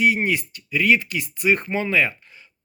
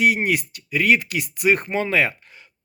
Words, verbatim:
цінність, рідкість цих монет.